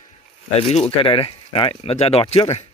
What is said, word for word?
Đây ví dụ cây này đây, đấy, nó ra đọt trước này.